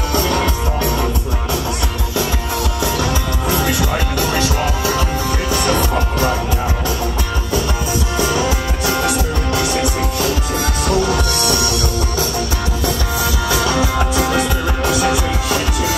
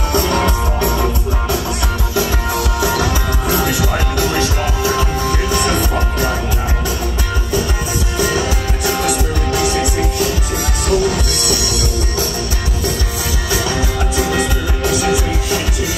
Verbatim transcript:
(no speech)